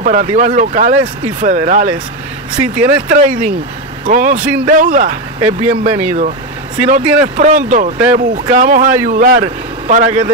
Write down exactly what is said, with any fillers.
Operativas locales y federales. Si tienes trading con o sin deuda, es bienvenido. Si no tienes pronto, te buscamos ayudar para que te